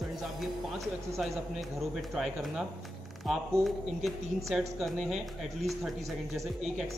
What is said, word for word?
Friends आप ये पांचों एक्सरसाइज अपने घरों पे ट्राई करना। आपको इनके तीन सेट्स करने हैं एटलीस्ट थर्टी सेकेंड। जैसे एक एक्सरसाइज